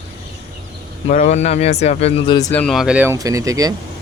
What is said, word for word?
বরাবর না, আমি আছি হাফেজ নজরুল ইসলাম, নোয়াখালী এবং ফেনী থেকে।